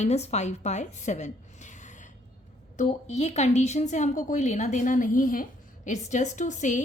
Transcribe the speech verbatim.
Minus five by seven. तो ये condition से हमको कोई लेना देना नहीं है, इट्स जस्ट टू से